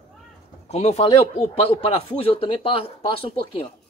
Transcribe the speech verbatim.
Como eu falei, o, o, o parafuso eu também passo um pouquinho, ó.